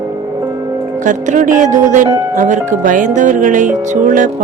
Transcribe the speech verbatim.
கர்த்தருடைய தூதன் அவருக்கு பயந்தவர்களை சூழ